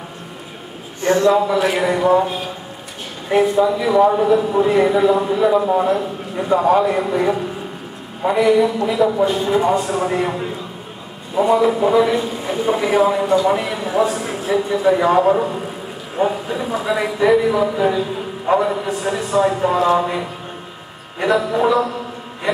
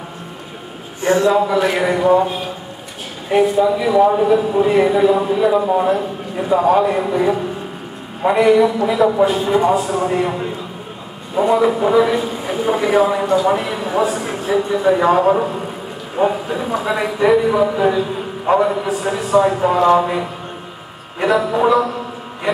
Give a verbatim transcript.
எல்லாம் வல்ல இறைவா, என் தங்கி வாழ்வதற்குரிய எங்களும் இல்லடமான இந்த ஆலயத்தையும் மணியையும் புனிதப்படுத்தி ஆசிர்வதியும். உமது புகழில் எங்களுடையான இந்த மணியின் ஓசையில் கேட்கின்ற யாவரும் உன் திருமகனை தேடி வந்து அவருக்கு செவிசாய்ப்பாராமே. இதன் மூலம்